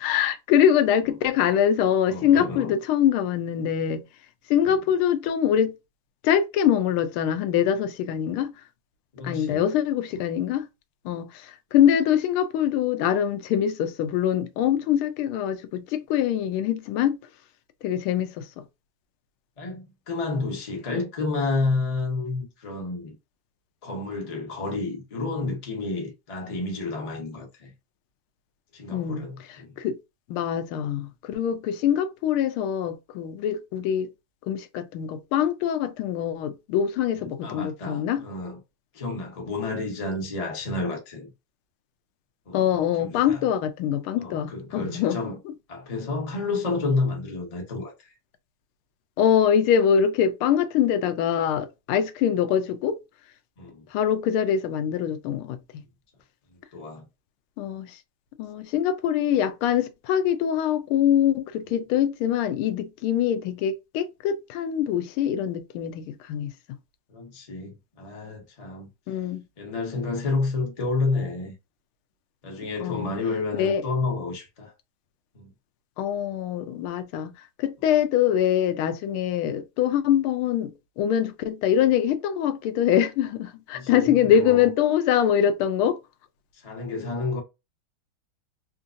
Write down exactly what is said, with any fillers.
그리고 나 그때 가면서 어, 싱가폴도 어, 처음 가봤는데 싱가폴도 좀 오래 짧게 머물렀잖아. 한 네다섯 시간인가? 아니다, 그렇지. 여섯 일곱 시간인가? 어. 근데도 싱가폴도 나름 재밌었어. 물론 엄청 짧게 가가지고 찍고 여행이긴 했지만 되게 재밌었어. 깔끔한 도시, 깔끔한 그런 건물들, 거리, 이런 느낌이 나한테 이미지로 남아있는 것 같아. 음, 싱가포르는. 음. 그, 맞아. 그리고 그 싱가포르에서 그 우리, 우리 음식 같은 거, 빵 또아 같은 거 노상에서 아, 먹었던 거 맞다. 기억나? 어, 기억나. 그 모나리자인지 아시나요 같은 어, 어, 어, 빵 기억나? 또아 같은 거, 빵 어, 또아. 그, 그걸 직접 앞에서 칼로 썰어줬나 만들어줬나 했던 것 같아. 어, 이제 뭐 이렇게 빵 같은 데다가 아이스크림 넣어가지고 음, 바로 그 자리에서 만들어줬던 것 같아. 또한. 어, 시- 어, 싱가포르이 약간 습하기도 하고 그렇기도 했지만 이 느낌이 되게 깨끗한 도시 이런 느낌이 되게 강했어. 그렇지. 아, 참. 음, 옛날 생각 새록새록 떠오르네. 나중에 돈 어, 많이 벌면은 또 왜, 한 번 가고 싶다. 음, 어, 맞아. 그때도 왜 나중에 또 한 번 오면 좋겠다 이런 얘기 했던 것 같기도 해. 그치. 나중에 근데 늙으면 뭐, 또 오자 뭐 이랬던 거. 사는 게 사는